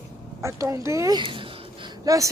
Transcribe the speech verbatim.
Attendez. Là, c'est